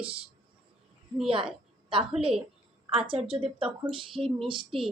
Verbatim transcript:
নিয়ে আয়। তাহলে আচার্যদেব তখন সেই মিষ্টি